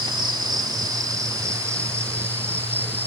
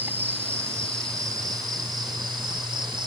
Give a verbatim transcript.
(no speech)